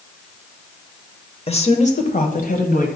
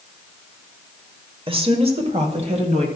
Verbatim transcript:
As soon as the prophet had anointed